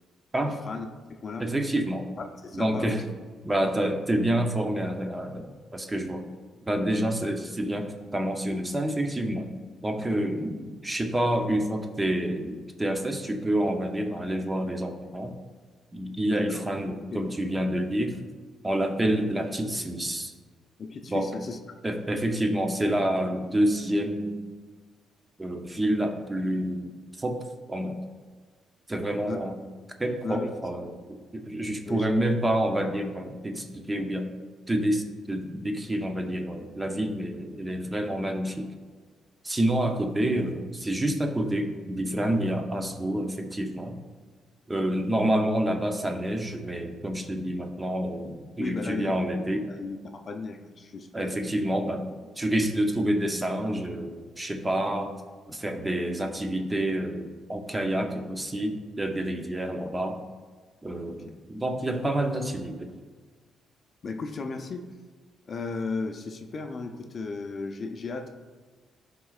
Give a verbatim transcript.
Ah, Enfin, voilà, effectivement. voilà, c'est ça. Donc, euh, bah, t'as- t'es bien informé à, à- à ce que je vois. Bah, déjà, c'est c'est bien que tu as mentionné ça, effectivement. Donc, euh, je sais pas, une fois que t'es, que t'es à Fès, tu peux, on va dire, aller voir les enfants. Il il y a D'accord. Ifrane, comme tu viens de le dire. On l'appelle la petite Suisse. Une petite Suisse, Donc, ouais, c'est ça. eff- effectivement, c'est la deuxième euh, ville la plus propre au monde. C'est Ah, vraiment très ah oui. propre. Euh, Je, je pourrais Oui. même pas, on va dire, t'expliquer ou bien te, dé- te décrire, on va dire, la ville, mais elle est vraiment magnifique. Sinon, à côté, euh, c'est juste à côté d'Ifrane, il y a Asbo, effectivement. Euh, normalement, là-bas, ça neige, mais comme je te dis maintenant, euh, Oui, tu, bah tu là, viens il en été. il n'y aura pas de neige, ouais, je suppose. Effectivement, bah, tu risques de trouver des singes, euh, je sais pas, faire des activités euh, en kayak aussi. Il y a des rivières là-bas. Euh, Ok. donc, il y a pas mal d'activités. Bah écoute, je te remercie. Euh, c'est super, hein, écoute, euh, j'ai j'ai hâte